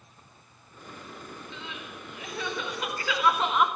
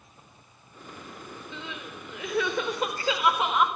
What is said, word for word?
(no speech)